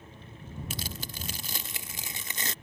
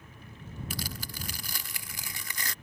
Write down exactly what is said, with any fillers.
(no speech)